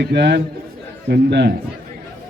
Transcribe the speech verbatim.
कंदा